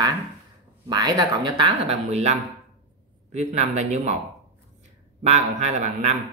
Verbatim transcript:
tám. bảy ta cộng cho tám là bằng mười lăm. Viết năm ta nhớ một. ba cộng hai là bằng năm.